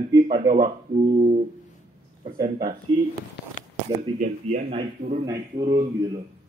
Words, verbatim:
Nanti pada waktu presentasi ganti-gantian naik turun naik turun gitu loh.